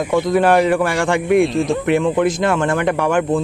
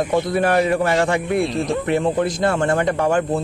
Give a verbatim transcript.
কতদিন আর এরকম একা থাকবি? তুই তো প্রেমও করিস না, মানে আমার একটা বাবার বোন